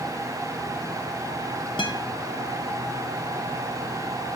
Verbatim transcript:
(no speech)